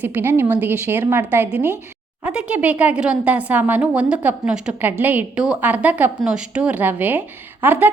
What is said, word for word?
ರೆಸಿಪಿನ ನಿಮ್ಮೊಂದಿಗೆ ಶೇರ್ ಮಾಡ್ತಾ ಇದ್ದೀನಿ. ಅದಕ್ಕೆ ಬೇಕಾಗಿರುವಂತಹ ಸಾಮಾನು ಒಂದು ಕಪ್ನಷ್ಟು ಕಡಲೆ ಹಿಟ್ಟು, ಅರ್ಧ ಕಪ್ನಷ್ಟು ರವೆ, ಅರ್ಧ